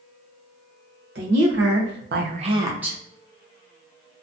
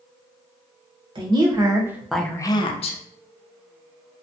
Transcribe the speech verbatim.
They knew her by her hat.